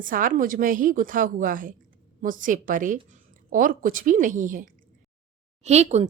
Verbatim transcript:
संसार मुझ में ही गुथा हुआ है, मुझसे परे और कुछ भी नहीं है। हे कुंती